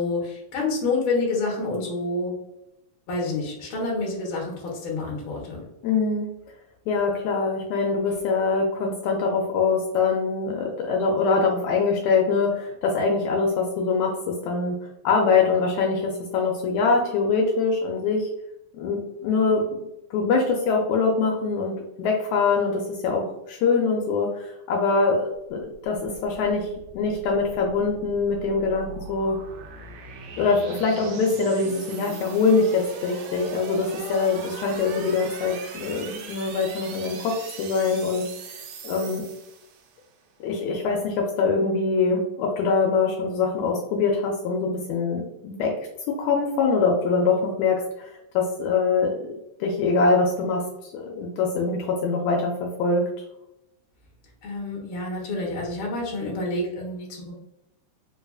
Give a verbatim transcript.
So ganz notwendige Sachen und so, weiß ich nicht, standardmäßige Sachen trotzdem beantworte. Mhm. Ja, klar. Ich meine, du bist ja konstant darauf aus dann, äh, d äh, oder darauf eingestellt, ne, dass eigentlich alles, was du so machst, ist dann Arbeit und wahrscheinlich ist es dann auch so, ja, theoretisch an sich, hm, ne, du möchtest ja auch Urlaub machen und wegfahren und das ist ja auch schön und so, aber, äh, das ist wahrscheinlich nicht damit verbunden mit dem Gedanken so oder vielleicht auch 'n bisschen, aber dieses so: „Ja, ich erhole mich jetzt richtig.“ Also, das ist ja das scheint ja irgendwie die ganze Zeit, äh, ne, weiter noch in deinem Kopf zu sein und, ähm, ich ich weiß nicht, ob's da irgendwie ob du da mal schon so Sachen ausprobiert hast, um so 'n bisschen wegzukommen von oder ob du dann doch noch merkst, dass, äh, dich, egal was du machst, das irgendwie trotzdem noch weiterverfolgt? Ähm, ja, natürlich. Also, ich habe halt schon überlegt, irgendwie zu